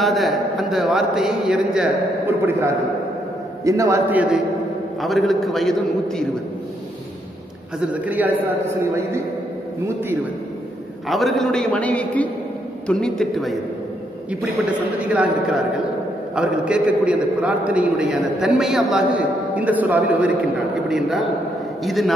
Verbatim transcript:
அந்த வார்த்தையை எறிஞ்ச முற்படுகிறார்கள். என்ன வார்த்தை அது? அவர்களுக்கு வயது நூத்தி இருபது. ஹஜ்ரத் ஜக்கரியா அலைஹிஸ்ஸலாத்து வஸ்ஸலாம் வயது நூத்தி இருபது. அவர்களுடைய மனைவிக்கு தொண்ணூத்தி எட்டு வயது. இப்படிப்பட்ட சந்ததிகளாக இருக்கிறார்கள். அவர்கள் கேட்கக்கூடிய அந்த பிரார்த்தனையினுடைய அந்த தன்மையை அல்லாஹ் இந்த சூராவில் விவரிக்கின்றான். எப்படி என்றால், இது